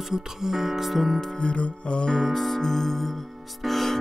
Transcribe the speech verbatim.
so trägst und wie du aussiehst.